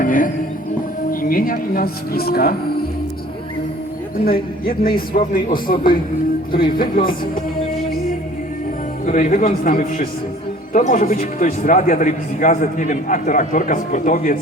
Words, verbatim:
Imienia i nazwiska jednej, jednej sławnej osoby, której wygląd, której wygląd znamy wszyscy. To może być ktoś z radia, telewizji, gazet, nie wiem, aktor, aktorka, sportowiec,